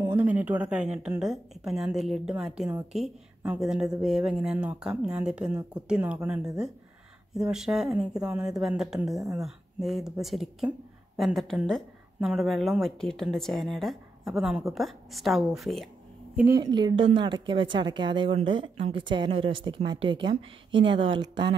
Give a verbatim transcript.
മൂന്ന് മിനിറ്റ് കൂടെ കഴിഞ്ഞിട്ടുണ്ട്. ഇപ്പം ഞാൻ ഇത് ലിഡ് മാറ്റി നോക്കി. നമുക്കിതിൻ്റെ ഇത് വേവ് എങ്ങനെയാണെന്ന് നോക്കാം. ഞാൻ ഇതിപ്പോൾ ഒന്ന് കുത്തി നോക്കണുണ്ട്. ഇത് ഇത് പക്ഷേ എനിക്ക് തോന്നുന്നത് ഇത് വെന്തിട്ടുണ്ട്. അതാ ഇതിപ്പോൾ ശരിക്കും വെന്തിട്ടുണ്ട്. നമ്മുടെ വെള്ളം വറ്റിയിട്ടുണ്ട് ചേനയുടെ. അപ്പോൾ നമുക്കിപ്പോൾ സ്റ്റൗ ഓഫ് ചെയ്യാം. ഇനി ലിഡൊന്നും അടയ്ക്കുക വെച്ച് അടയ്ക്കാതെ കൊണ്ട് നമുക്ക് ചേന ഒരു ദിവസത്തേക്ക് മാറ്റി വയ്ക്കാം. ഇനി അത് ഉലത്താൻ